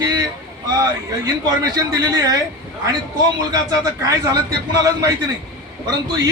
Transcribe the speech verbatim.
information दिलेली आहे आणि तो मुलगाचा आता काय झालं ते कुणालाच माहिती नाही, परंतु